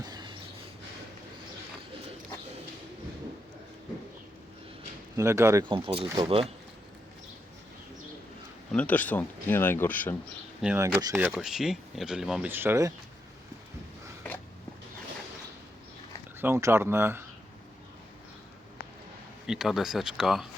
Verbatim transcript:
Legary kompozytowe. One też są nie najgorsze, nie najgorszej jakości, jeżeli mam być szczery. Są czarne i ta deseczka